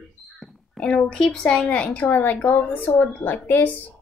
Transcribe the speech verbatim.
And it will keep saying that until I let go of the sword like this.